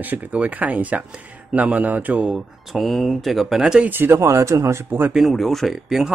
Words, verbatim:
是给各位看一下。那么呢，就从这个本来这一期的话呢，正常是不会编入流水编号。